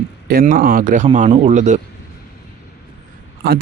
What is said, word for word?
എന്ന ആഗ്രഹമാണ് ഉള്ളത്.